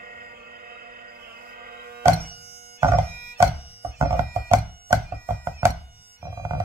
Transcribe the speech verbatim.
(no speech)